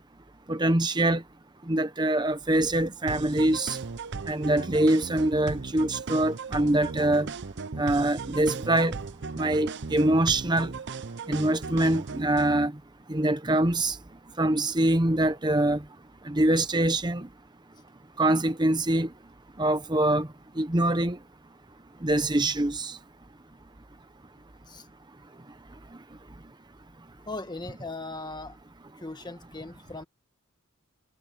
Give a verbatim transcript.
potential in that uh, faced families and that lives and uh, cute store and that uh, uh, despite my emotional investment uh, in that comes from seeing that uh, devastation consequence of uh, ignoring these issues. Oh, any uh, questions came from